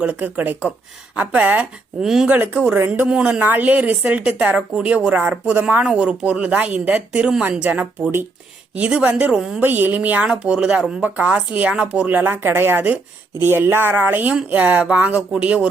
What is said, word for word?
உங்களுக்கு கிடைக்கும். அப்ப உங்களுக்கு ஒரு ரெண்டு மூணு நாள்லயே ரிசல்ட் தரக்கூடிய ஒரு அற்புதமான ஒரு பொருள் தான் இந்த திருமஞ்சன பொடி. இது வந்து ரொம்ப எளிமையான பொருள் தான், ரொம்ப காஸ்ட்லியான பொருள் எல்லாம் கிடையாது. இது எல்லாராலையும் வாங்கக்கூடிய ஒரு